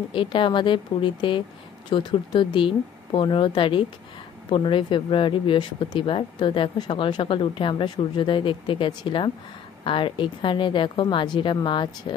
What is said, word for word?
এটা আমাদের পুরীতে চতুর্থ দিন, পনেরো তারিখ, পনেরোই ফেব্রুয়ারি বৃহস্পতিবার। তো দেখো সকাল সকাল উঠে আমরা সূর্যোদয় দেখতে গেছিলাম। আর এখানে দেখো মাঝিরা মাছ